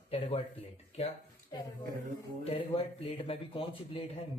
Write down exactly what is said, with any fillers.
टेरेगोइड plate. क्या टेरेगोइड plate में भी कौन सी प्लेट है?